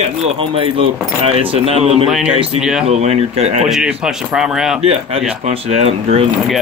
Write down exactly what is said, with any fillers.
Yeah, a little homemade little, uh, it's a nine millimeter casing, yeah. little lanyard. What'd you do, punch the primer out? Yeah, I just yeah. punched it out and drilled it.